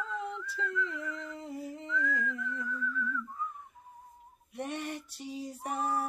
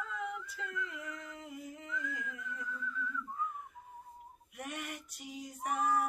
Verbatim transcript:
that Jesus